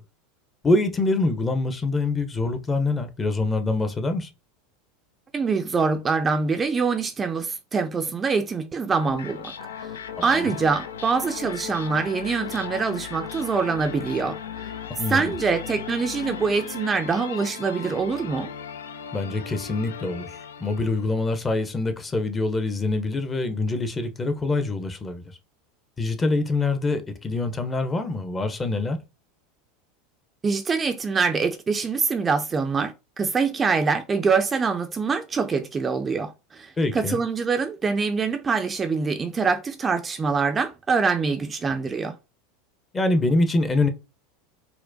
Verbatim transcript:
Bu eğitimlerin uygulanmasında en büyük zorluklar neler? Biraz onlardan bahseder misin? En büyük zorluklardan biri yoğun iş tembos temposunda eğitim için zaman bulmak. Tamam, Ayrıca bazı çalışanlar yeni yöntemlere alışmakta zorlanabiliyor. anladım. Sence teknolojiyle bu eğitimler daha ulaşılabilir olur mu? Bence kesinlikle olur. Mobil uygulamalar sayesinde kısa videolar izlenebilir ve güncel içeriklere kolayca ulaşılabilir. Dijital eğitimlerde etkili yöntemler var mı? Varsa neler? Dijital eğitimlerde etkileşimli simülasyonlar, kısa hikayeler ve görsel anlatımlar çok etkili oluyor. Peki. Katılımcıların deneyimlerini paylaşabildiği interaktif tartışmalarda öğrenmeyi güçlendiriyor. Yani benim için en önemli